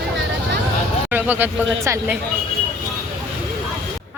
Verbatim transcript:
बघत बघत चाललंय.